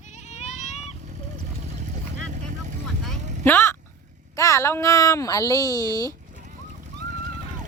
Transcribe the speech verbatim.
เนาะก้าเรางามอลี